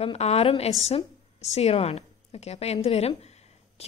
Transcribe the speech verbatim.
അപ്പം ആറും എസും സീറോ ആണ്. ഓക്കെ, അപ്പോൾ എന്ത് വരും?